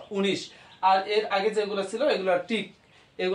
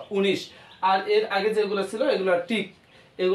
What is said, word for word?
উনিশ, আর এর আগে যেগুলো ছিল এগুলো টিক।